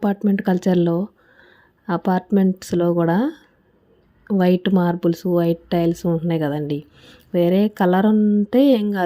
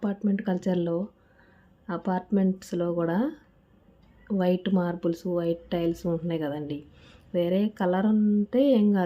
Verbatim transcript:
Apartment కల్చర్లో అపార్ట్మెంట్స్లో కూడా white marbles white tiles ఉంటున్నాయి కదండి. వేరే కలర్ ఉంటే ఏం కాదు,